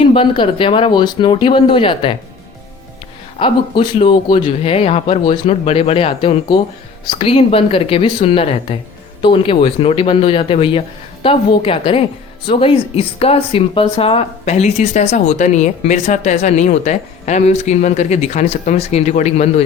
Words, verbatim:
बंद करते हैं हमारा वॉइस नोट ही बंद हो जाता है। अब कुछ लोगों को जो है यहाँ पर वॉइस नोट बड़े बड़े आते हैं, उनको स्क्रीन बंद करके भी सुनना रहता है, तो उनके वॉइस नोट ही बंद हो जाते हैं भैया। तब वो क्या करें? सो गाइस इसका सिंपल सा पहली चीज़ तो ऐसा होता नहीं है, मेरे साथ तो ऐसा नहीं होता है, है ना। मैं स्क्रीन बंद करके दिखा नहीं सकता, मैं स्क्रीन रिकॉर्डिंग बंद हो